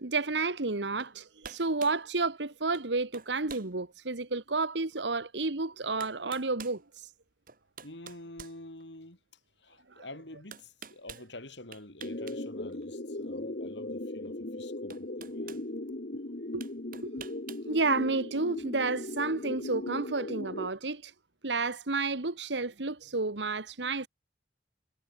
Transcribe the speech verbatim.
Definitely not. So, what's your preferred way to consume books? Physical copies or ebooks or audiobooks? Mm, I'm a bit of a traditional a traditionalist. Um, I love the feel of a physical book in my hand. Yeah, me too. There's something so comforting about it. Plus, my bookshelf looks so much nicer.